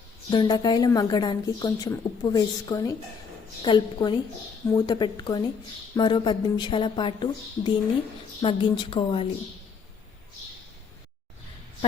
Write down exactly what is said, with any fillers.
దొండకాయలు మగ్గడానికి కొంచెం ఉప్పు వేసుకొని కలుపుకొని మూత పెట్టుకొని మరో పది నిమిషాల పాటు దీన్ని మగ్గించుకోవాలి.